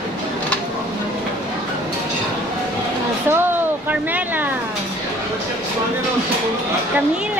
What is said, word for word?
So, Carmela. Camila.